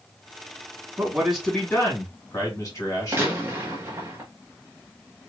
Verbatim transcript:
"But what is to be done?" cried Mister Ashton.